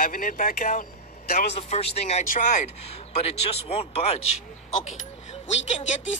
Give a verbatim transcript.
Having it back out? That was the first thing I tried, but it just won't budge. Okay, we can get this